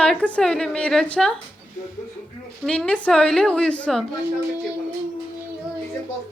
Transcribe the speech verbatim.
Şarkı söyle Miraç'a. Ninni söyle uyusun.